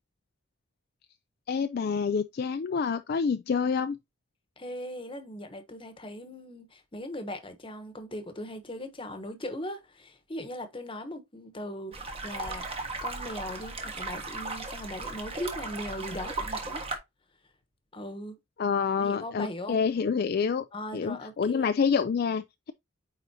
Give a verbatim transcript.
Ê bà, giờ chán quá à, có gì chơi không? Ê, ý là dạo này tôi thấy thấy mấy cái người bạn ở trong công ty của tôi hay chơi cái trò nối chữ á. Ví dụ như là tôi nói một từ là con mèo đi, hoặc là bà sẽ, xong rồi bà sẽ nối tiếp là mèo gì đó chẳng hạn á. Ừ, Ờ, bà hiểu không? Bà hiểu ok, không? hiểu hiểu, Ờ, hiểu. rồi ok. Ủa nhưng mà thí dụ nha,